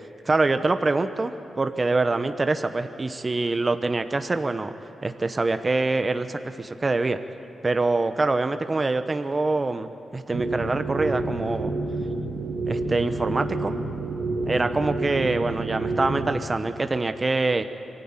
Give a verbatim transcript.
Claro, yo te lo pregunto porque de verdad me interesa, pues, y si lo tenía que hacer, bueno, este, sabía que era el sacrificio que debía. Pero claro, obviamente como ya yo tengo este, mi carrera recorrida como este, informático, era como que, bueno, ya me estaba mentalizando en que tenía que